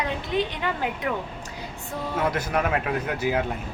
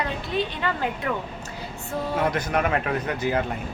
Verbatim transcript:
currently in a metro. So no, this is not a metro, this is a J R line.